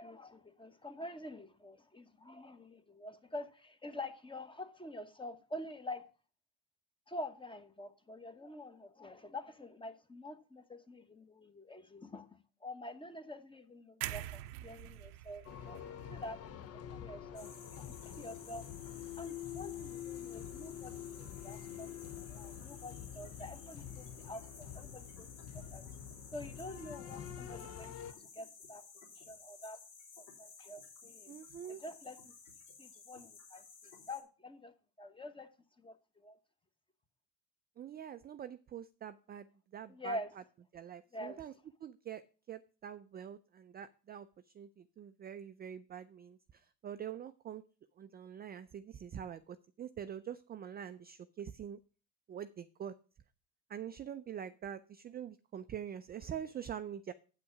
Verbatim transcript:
Me too, because comparison is worse. It's really, really the worst because it's like you're hurting yourself. Only like two of you are involved, but you're the only one hurting yourself. That person might not necessarily even know you exist, or might not necessarily even know you are comparing yourself. But you see that hurting yourself, hurting yourself. And one thing you don't know is nobody takes their stuff to the mind. Nobody does that. Everybody takes the outcome. Everybody takes the effort. So you don't know what somebody went through to get to that position or that point you're seeing. They Mm-hmm. just let you see the one you can see. That's, let me just put it that way. Just let you see what you want to do. Yes, nobody posts that bad that bad Yes, part of their life. Sometimes yes, people get get that wealth and that that opportunity through very very bad means, but they will not come to on the online and say this is how I got it. Instead, they'll just come online and be showcasing what they got. And it shouldn't be like that. You shouldn't be comparing yourself, especially social media.